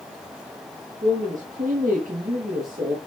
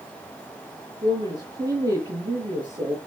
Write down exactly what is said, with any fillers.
Woman is plainly a confusion herself